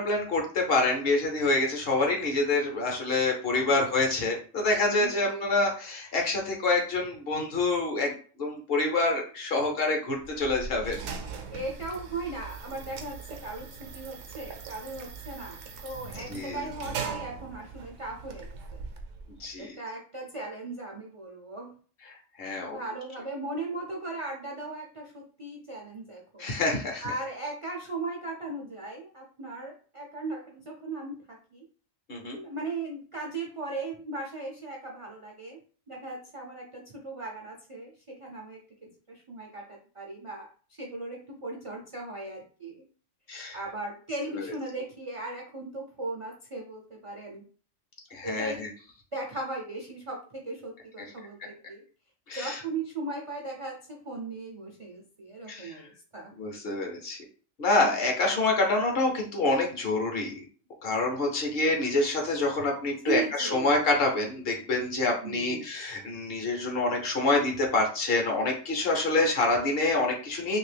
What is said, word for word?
Plan করতে পারেন। বিয়ে-শাদী হয়ে গেছে। সবারই নিজেদের আসলে পরিবার হয়েছে। তো দেখা যায় যে আপনারা একসাথে কয়েকজন বন্ধু একদম পরিবার সহকারে ঘুরতে চলে যাবেন। এটাও হয় না। আবার দেখা যাচ্ছে কারো ছুটি হচ্ছে, কারো হচ্ছে না। তো এক জি। জায়গায় হওয়াটাই এখন আসলে টাফ হয়ে গেছে। জি, এটা জি। একটা চ্যালেঞ্জ আমি বলব। হ্যাঁ, অবশ্যই। ভালোভাবে মনের মতো করে আড্ডা দেওয়া একটা সত্যিই চ্যালেঞ্জ এখন। আর একা সময় কাটানো যায় আপনার একা না যখন আমি থাকি হু, হু। মানে কাজের পরে বাসায় এসে একা ভালো লাগে। দেখা যাচ্ছে আমার একটা ছোট বাগান আছে। সেখানে আমি একটু কিছুটা সময় কাটাতে পারি বা সেগুলোর একটু পরিচর্চা হয় আরকি। আবার বুঝতে টেলিভিশনে পেরেছি। দেখি আর এখন তো ফোন আছে বলতে পারেন। হ্যাঁ, এটাই হ্যাঁ। দেখা হয় বেশি সবথেকে সত্যি কথা বলতে কি। যখনই সময় পাই দেখা যাচ্ছে ফোন নিয়েই বসে গেছি। এরকম অবস্থা। বুঝতে পেরেছি। না, একা সময় কাটানোটাও কিন্তু অনেক জরুরি। কারণ হচ্ছে গিয়ে নিজের সাথে যখন আপনি একটু জি, একা জি। সময় কাটাবেন, দেখবেন যে আপনি হুম। নিজের জন্য অনেক সময় দিতে পারছেন। অনেক কিছু আসলে সারাদিনে অনেক কিছু নিয়েই